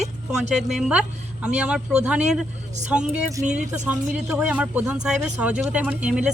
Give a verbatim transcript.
Panchayat member. আমি আমার প্রধানের সঙ্গে মিলিত সম্মিলিত হয়ে আমার প্রধান সাহেবের সহযোগিতায় আমার এমএলএ